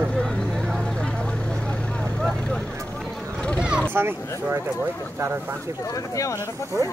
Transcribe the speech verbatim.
Sami, so I got it.